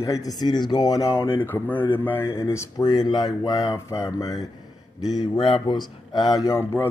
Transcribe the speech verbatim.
You hate to see this going on in the community, man, and it's spreading like wildfire, man. These rappers, our young brothers,